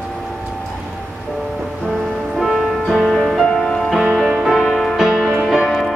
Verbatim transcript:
(no speech)